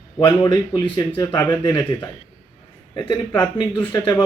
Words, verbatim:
वालवडी police यांच्या ताब्यात देण्यात येत आहे. त्यांनी प्राथमिकदृष्ट्या त्या